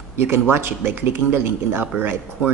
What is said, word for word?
You can watch it by clicking the link in the upper right corner.